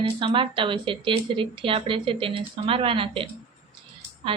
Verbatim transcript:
સમારતા હોય છે તે જ રીતથી આપણે છે તેને સમારવાના છે। આ